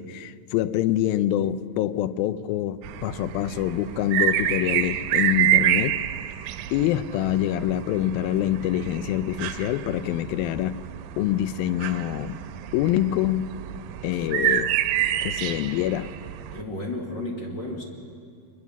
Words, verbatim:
fui aprendiendo poco a poco, paso a paso, buscando tutoriales en internet y hasta llegarle a preguntar a la inteligencia artificial para que me creara un diseño único eh, que se vendiera. Qué bueno, Ronnie, qué bueno.